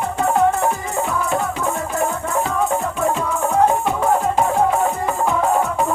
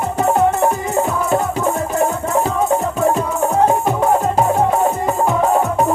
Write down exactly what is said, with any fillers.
(no speech)